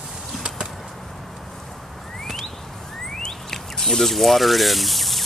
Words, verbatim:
We'll just water it in.